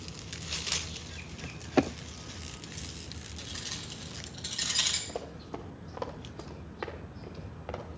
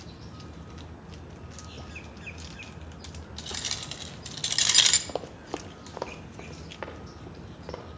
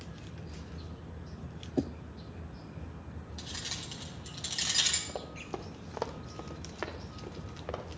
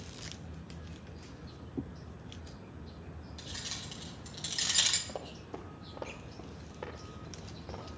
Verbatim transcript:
(no speech)